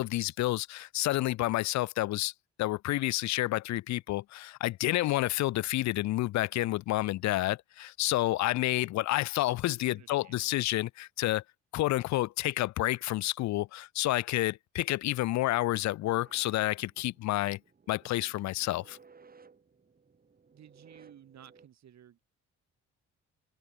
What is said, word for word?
of these bills suddenly by myself that was that were previously shared by three people. I didn't want to feel defeated and move back in with mom and dad. So I made what I thought was the adult decision to quote unquote take a break from school so I could pick up even more hours at work so that I could keep my my place for myself. Did you not consider